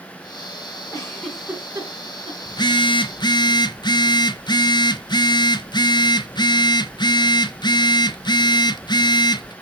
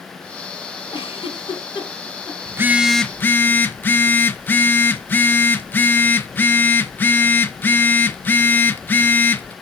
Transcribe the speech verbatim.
(no speech)